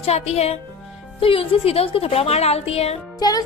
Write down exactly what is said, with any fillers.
चाहती है तो यून से सीधा उसको थप्पड़ मार डालती है। चैनल